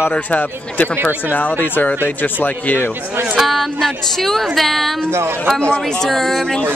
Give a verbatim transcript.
daughters have different personalities, or are they just like you? Um, now, two of them are more reserved and